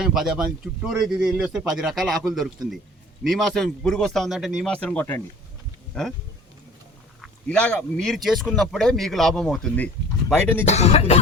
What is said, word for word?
పది మంది చుట్టూరు ఇది వెళ్ళి వస్తే పది రకాల ఆకులు దొరుకుతుంది. నీమాసం పురుగు వస్తూ ఉందంటే నీమాసం కొట్టండి. ఇలాగ మీరు చేసుకున్నప్పుడే మీకు లాభం అవుతుంది. బయట నుంచి కొనుక్కున్న